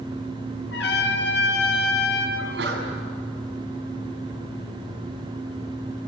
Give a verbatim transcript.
(no speech)